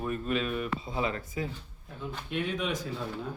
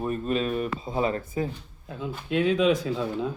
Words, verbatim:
বইগুলো ভালো রাখছে এখন কেজি ধরে সেল হবে না